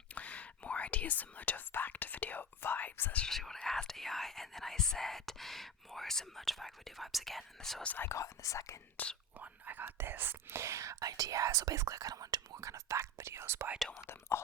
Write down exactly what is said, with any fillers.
more ideas similar to fact video vibes. That's actually what I asked A I, and then I said more similar to fact video vibes again, and this was I got in the second one. I got this idea. So basically I kind of want to do more kind of fact videos, but I don't want them all